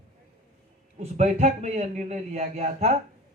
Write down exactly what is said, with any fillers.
उस बैठक में यह निर्णय लिया गया था